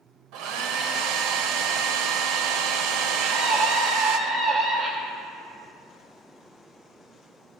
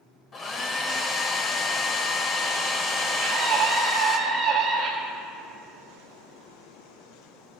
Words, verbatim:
(no speech)